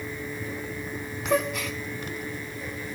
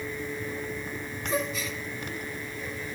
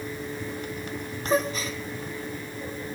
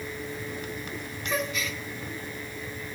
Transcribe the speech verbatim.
(no speech)